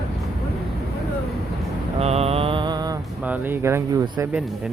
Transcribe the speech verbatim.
อ๋อบาลีกำลังอยู่เซเว่น